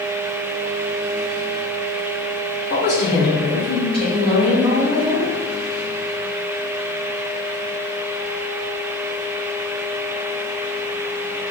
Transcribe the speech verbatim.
What was to hinder her from taking Lillian home with her?